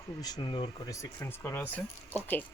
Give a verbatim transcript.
খুবই সুন্দর করে সিকোয়েন্স করা আছে। ওকে